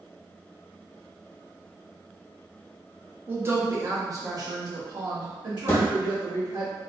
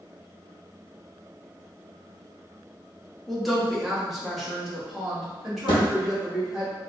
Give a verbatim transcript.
We'll dump the Atom Smasher into the pond, and try and forget that we've had